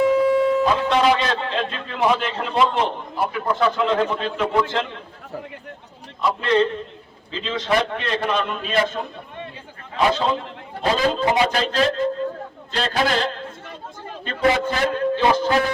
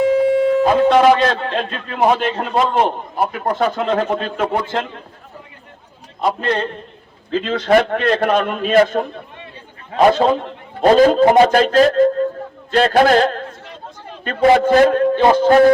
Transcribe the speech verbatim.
আমি তার আগে এসডিপি মহোদয় এখানে বলবো, আপনি প্রশাসনের হয়ে প্রতিনিধিত্ব করছেন, আপনি বিডিও সাহেবকে এখানে নিয়ে আসুন আসুন বলুন ক্ষমা চাইতে যে এখানে ত্রিপুরাজ্যের